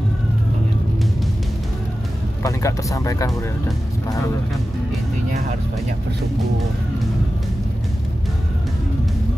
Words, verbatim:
paling gak tersampaikan bro ya, dan separuh intinya harus banyak bersyukur.